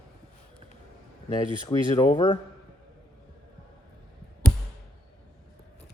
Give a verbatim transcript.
And as you squeeze it over,